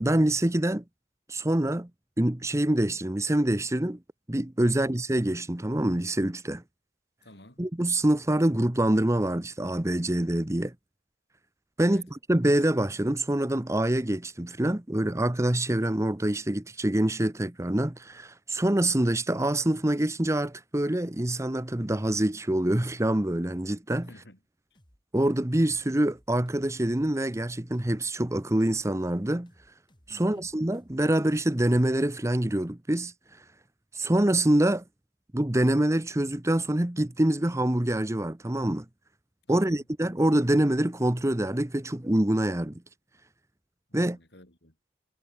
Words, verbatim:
Ben lise ikiden sonra ün- şeyimi değiştirdim. Lisemi değiştirdim. Bir özel liseye geçtim, tamam mı? Lise üçte. Tamam. Bu sınıflarda gruplandırma vardı işte A, B, C, D diye. Ben ilk Evet. başta B'de başladım. Sonradan A'ya geçtim filan. Öyle arkadaş çevrem orada işte gittikçe genişledi tekrardan. Sonrasında işte A sınıfına geçince artık böyle insanlar tabii daha zeki oluyor filan böyle hani cidden. Orada bir sürü arkadaş edindim ve gerçekten hepsi çok akıllı insanlardı. Hı hı. Sonrasında beraber işte denemelere falan giriyorduk biz. Sonrasında bu denemeleri çözdükten sonra hep gittiğimiz bir hamburgerci var, tamam mı? Oraya Tamam. gider orada denemeleri kontrol ederdik ve çok uyguna yerdik. Ve Ne kadar güzel.